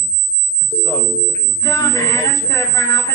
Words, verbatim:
So, would you be okay, Adam, to run off